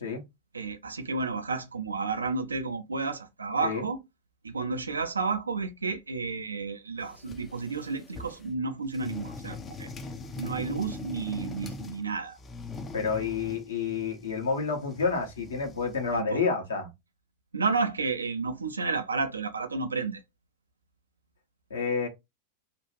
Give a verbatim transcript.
Sí. Eh, así que bueno, bajás como agarrándote como puedas hasta abajo. Sí. Y cuando llegas abajo ves que eh, los dispositivos eléctricos no funcionan igual. O sea, no hay luz ni, ni, ni nada. Pero ¿y, y, y el móvil no funciona? Si tiene, puede tener batería, o sea... No, no, es que eh, no funciona el aparato. El aparato no prende. Eh...